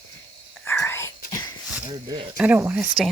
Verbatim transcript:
All right. I don't want to stand.